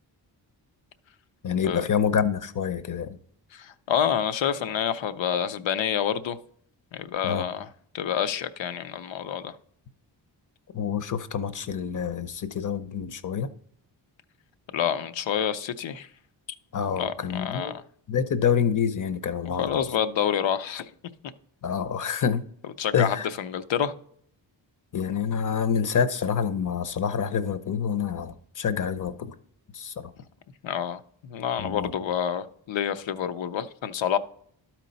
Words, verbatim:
يعني يبقى فيها مجاملة شوية كده. اه انا شايف ان هي هتبقى اسبانية برضه، اه. يبقى تبقى اشيك يعني من الموضوع ده. وشفت ماتش ال- السيتي ده من شوية. لا من شوية السيتي. اه لا كان ما بداية الدوري الإنجليزي يعني كانوا النهاردة خلاص بقى أصلا. الدوري راح. اه. بتشجع حد في انجلترا؟ يعني أنا من ساعة الصراحة لما صلاح راح ليفربول وأنا بشجع ليفربول الصراحة. اه لا انا برضه بقى ليا في ليفربول بقى، كان صلاح